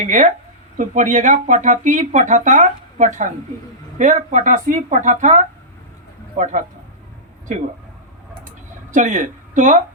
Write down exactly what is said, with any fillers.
तो पढ़िएगा पठती पठता पठन्ति, फिर पठसी पठथा पठता। ठीक है, चलिए तो